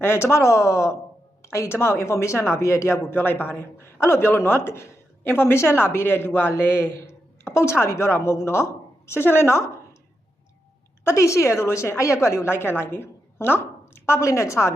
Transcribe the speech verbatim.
အဲကျမတော့အဲ့ကျမကို information လာပေးတဲ့တရားကိုပြောလိုက်ပါတယ်အဲ့လိုပြောလို့နော် information လာပေးတဲ့လူကလည်းအပုတ်ချပြီးပြောတာမဟုတ်ဘူးနော်ရှင်းရှင်းလေးနော်တတိရှိရဆိုလို့ရှိရင်အဲ့ရက်ကွက်လေးကိုလိုက်ခဲ့လိုက်ပြီနော် public နဲ့ချ